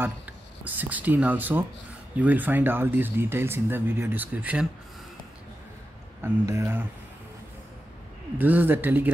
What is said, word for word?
part sixteen also. You will find all these details in the video description. And uh, this is the Telegram